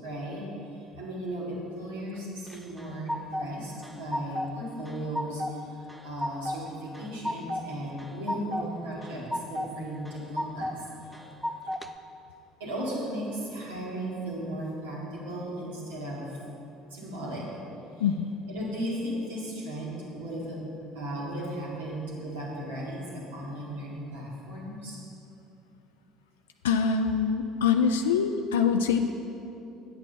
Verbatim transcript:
right? I mean, you know, employers seem more impressed by portfolios, uh, certifications, and real world projects than for diplomas. It also makes hiring feel more practical instead of symbolic. You know, do you think this trend would have uh, would have happened without the rise of online learning platforms? Um, honestly, I would say